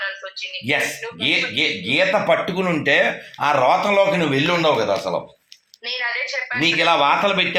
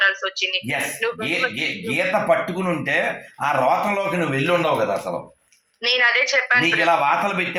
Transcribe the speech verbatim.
గీత పట్టుకుని ఉంటే ఆ రోతలోకి నువ్వు వెళ్ళి ఉండవు కదా అసలు. నేను అదే చెప్పాను. నీకు ఇలా వాతలు పెట్టా